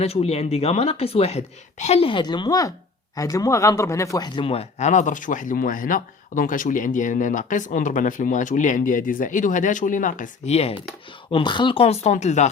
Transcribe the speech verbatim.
تولي عندي غاما ناقص واحد بحال هاد المواه. هاد المواه غنضرب هنا في واحد المواه، انا ضربت في واحد المواه هنا دونك غتولي عندي هنا ناقص، ونضرب هنا في المواه تولي عندي هادي زائد وهذا تولي ناقص، هي هادي. وندخل الكونستانت لداخل